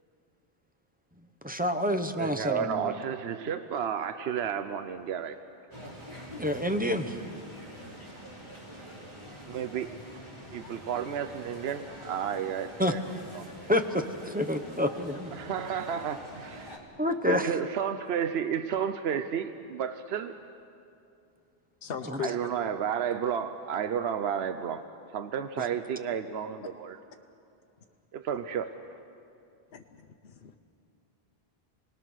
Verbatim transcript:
Prashant, what is this man saying? No, no, citizenship. Uh, actually, I am on India, right? You're Indian? Maybe people call me as an Indian. I. Uh, okay. It sounds crazy. It sounds crazy, but still. Sounds crazy. I don't know where I belong. I don't know where I belong. Sometimes I think I belong in the world. If I'm sure.